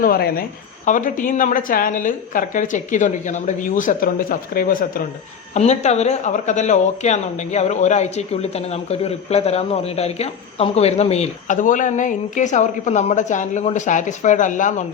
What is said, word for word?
എന്ന് പറയുന്നത്. അവരുടെ ടീം നമ്മുടെ ചാനൽ കറക്റ്റായിട്ട് ചെക്ക് ചെയ്തുകൊണ്ടിരിക്കുകയാണ്, നമ്മുടെ വ്യൂസ് എത്ര ഉണ്ട്, സബ്സ്ക്രൈബേഴ്സ് എത്ര ഉണ്ട്. എന്നിട്ട് അവർ അവർക്കതെല്ലാം ഓക്കെ ആണെന്നുണ്ടെങ്കിൽ അവർ ഒരാഴ്ചയ്ക്കുള്ളിൽ തന്നെ നമുക്കൊരു റിപ്ലൈ തരാമെന്ന് പറഞ്ഞിട്ടായിരിക്കും നമുക്ക് വരുന്ന മെയിൽ. അതുപോലെ തന്നെ ഇൻ കേസ് അവർക്കിപ്പോൾ നമ്മുടെ ചാനലും കൊണ്ട് സാറ്റിസ്ഫൈഡ് അല്ല എന്നുണ്ടെങ്കിൽ